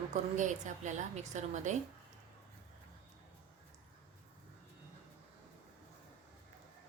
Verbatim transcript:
करून घ्यायचं आपल्याला मिक्सरमध्ये.